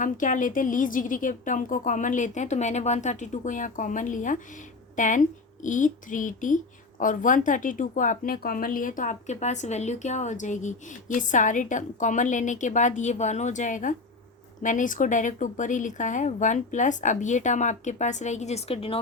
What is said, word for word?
हम क्या लेते हैं, लीस्ट डिग्री के टर्म को कॉमन लेते हैं, तो मैंने वन थर्टी टू को यहाँ कॉमन लिया, टेन ई थ्री टी, और वन थर्टी टू को आपने कॉमन लिया तो आपके पास वैल्यू क्या हो जाएगी, ये सारे टर्म कॉमन लेने के बाद ये वन हो जाएगा। मैंने इसको डायरेक्ट ऊपर ही लिखा है वन प्लस, अब ये टर्म आपके पास रहेगी जिसके डिनोमिनेटर